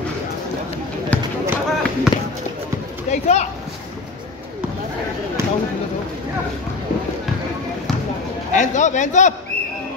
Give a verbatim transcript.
Data! Hands up, hands up!